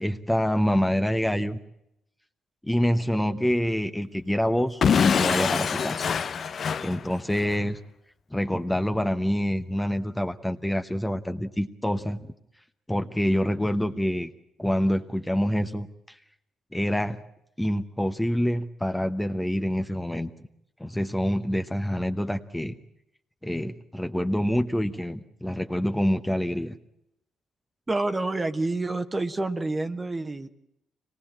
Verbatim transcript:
esta mamadera de gallo y mencionó que el que quiera voz no vaya para su casa. Entonces, recordarlo para mí es una anécdota bastante graciosa, bastante chistosa, porque yo recuerdo que cuando escuchamos eso era imposible parar de reír en ese momento. Entonces son de esas anécdotas que eh, recuerdo mucho y que las recuerdo con mucha alegría. No, no, y aquí yo estoy sonriendo y,